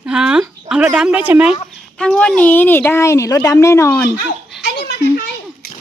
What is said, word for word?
ฮะเอารถดำด้วยใช่ไหมถ้างวดนี้นี่ได้นี่รถดำแน่นอนอันนี้มาใคร